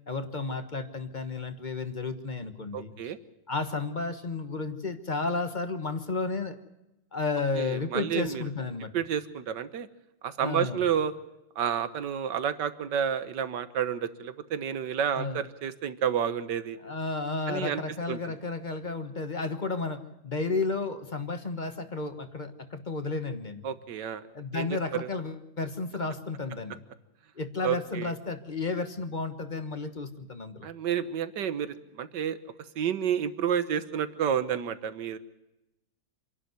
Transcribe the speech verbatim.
ఎవరితో మాట్లాడటం కానీ ఇలాంటివి ఏవైనా జరుగుతున్నాయనుకోండి. ఓకే. ఆ సంభాషణ గురించి చాలా సార్లు మనసులోనే ఓకే. ఆహ్, రిపీట్ మళ్ళీ మీరు చేసుకుంటాననమాట. రిపీట్ చేసుకుంటారు. అంటే ఆ సంభాషణలో ఆ! ఆహ్, అతను అలా కాకుండా ఇలా మాట్లాడుండొచ్చు. లేకపోతే నేను ఇలా ఆన్సర్ ఆ! చేస్తే ఇంకా బాగుండేది ఆ! ఆ! అని అనిపిస్తూ రకరకాలుగా, ఉంటుంది. రకరకాలుగా ఉంటది. అది కూడా మనం డైరీలో సంభాషణ రాసి అక్కడ అక్కడ అక్కడితో వదిలేయనండి నేను. ఓకే. ఆ! ఏం దాన్ని చేస్తారు? రకరకాల వెర్షన్స్ రాస్తుంటాను దాన్ని. ఎట్లా ఓకే. వెర్షన్ రాస్తే అట్లా ఏ వెర్షన్ బావుంటది అని మళ్ళీ చూస్తుంటాను అందులో. ఆహ్, మీరు మీ అంటే మీరు అంటే ఒక సీన్‌ని ఇంప్రూవైజ్ చేస్తున్నట్టుగా ఉందన్నమాట. మీరు